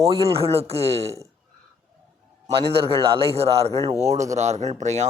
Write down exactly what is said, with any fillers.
கோயில்களுக்கு மனிதர்கள் அலைகிறார்கள், ஓடுகிறார்கள், பிரயாணம்